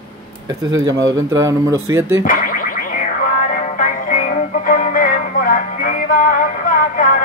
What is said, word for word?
Este es el llamador de entrada número siete.